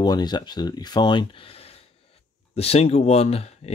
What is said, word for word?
one is absolutely fine. The single one